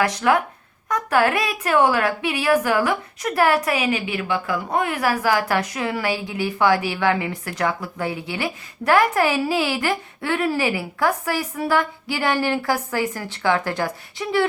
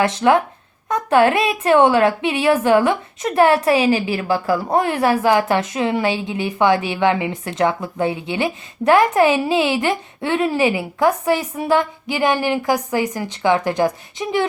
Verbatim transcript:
arkadaşlar. Hatta R T olarak bir yazalım. Şu delta N'e bir bakalım. O yüzden zaten şununla ilgili ifadeyi vermemiş, sıcaklıkla ilgili. Delta N neydi? Ürünlerin katsayısında girenlerin katsayısını çıkartacağız. Şimdi